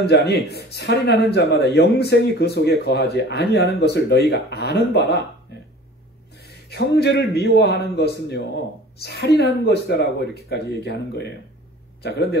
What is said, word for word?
자니 살인하는 자마다 영생이 그 속에 거하지 아니하는 것을 너희가 아는 바라. 형제를 미워하는 것은요 살인하는 것이다라고 이렇게까지 얘기하는 거예요. 자, 그런데